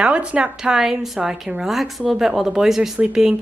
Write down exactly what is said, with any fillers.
Now it's nap time, so I can relax a little bit while the boys are sleeping.